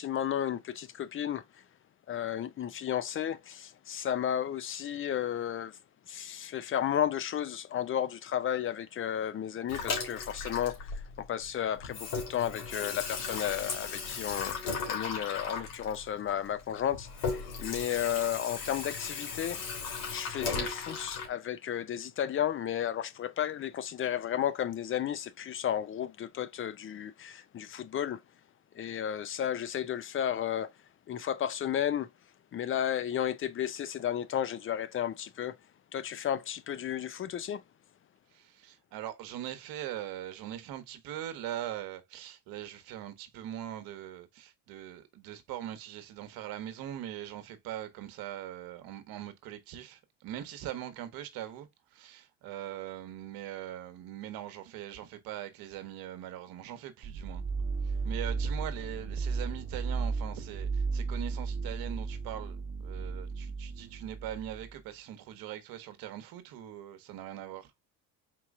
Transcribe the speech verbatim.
maintenant une petite copine, euh, une fiancée. Ça m'a aussi euh, fait faire moins de choses en dehors du travail avec euh, mes amis, parce que forcément on passe après beaucoup de temps avec euh, la personne euh, avec qui on, on est, une, en l'occurrence euh, ma, ma conjointe. Mais euh, en termes d'activité, je fais des foot avec euh, des Italiens, mais alors je pourrais pas les considérer vraiment comme des amis, c'est plus un groupe de potes euh, du, du football. Et euh, ça, j'essaye de le faire euh, une fois par semaine, mais là, ayant été blessé ces derniers temps, j'ai dû arrêter un petit peu. Toi, tu fais un petit peu du, du foot aussi ? Alors j'en ai fait, euh, j'en ai fait un petit peu. Là, euh, là, je fais un petit peu moins de, de, de sport, même si j'essaie d'en faire à la maison, mais j'en fais pas comme ça euh, en, en mode collectif. Même si ça manque un peu, je t'avoue. Euh, mais, euh, mais non, j'en fais, j'en fais pas avec les amis, euh, malheureusement. J'en fais plus, du moins. Mais euh, dis-moi, les, les- ces amis italiens, enfin ces, ces connaissances italiennes dont tu parles, euh, tu, tu dis que tu n'es pas ami avec eux parce qu'ils sont trop durs avec toi sur le terrain de foot, ou euh, ça n'a rien à voir?